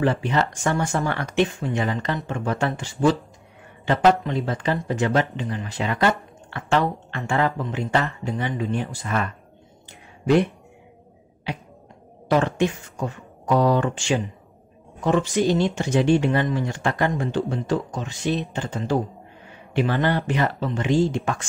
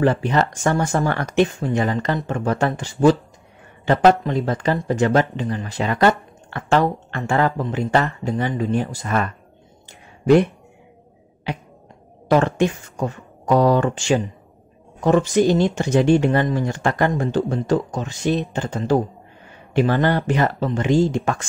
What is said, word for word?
belah pihak sama-sama aktif menjalankan perbuatan tersebut, dapat melibatkan pejabat dengan masyarakat atau antara pemerintah dengan dunia usaha. B. Extortive corruption. Korupsi ini terjadi dengan menyertakan bentuk-bentuk korupsi tertentu, di mana pihak pemberi dipaksa